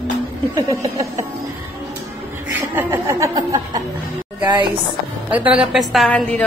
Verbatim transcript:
Guys, pag talaga pestahan dito